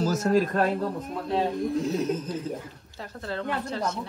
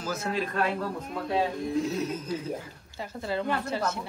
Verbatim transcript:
Musa bir kain gua musa makan. Tak keterlalu macam sih.